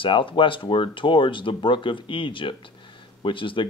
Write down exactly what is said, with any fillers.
southwestward towards the brook of Egypt, which is the